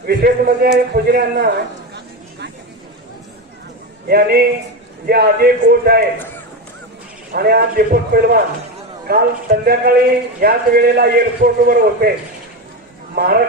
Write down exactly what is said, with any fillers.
विशेष म्हणजे पूजन्यांना यांनी जे आधी कोच आहेत आणि आज दीपक पैलवान काल संध्याकाळी याच वेळेला एअरपोर्टवर होते. महाराष्ट्र